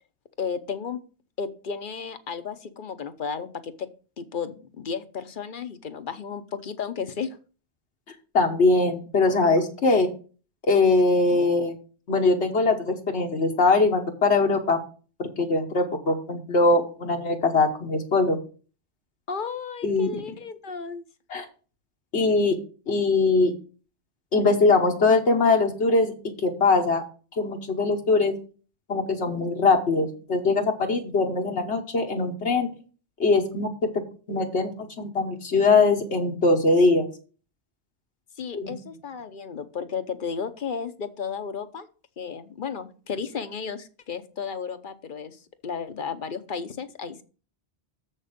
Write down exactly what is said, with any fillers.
Eh, tengo un eh, tiene algo así como que nos puede dar un paquete tipo diez personas y que nos bajen un poquito, aunque sea. También, pero sabes qué, Eh, bueno, yo tengo las dos experiencias. Yo estaba averiguando para Europa, porque yo dentro de poco cumplo un año de casada con mi esposo. ¡Ay, qué Y, lindos! y, y investigamos todo el tema de los tours y qué pasa, que muchos de los tours como que son muy rápidos. Entonces llegas a París, duermes en la noche en un tren y es como que te meten ochenta mil ciudades en doce días. Sí, eso estaba viendo, porque el que te digo que es de toda Europa, que, bueno, que dicen ellos que es toda Europa, pero es la verdad varios países, ahí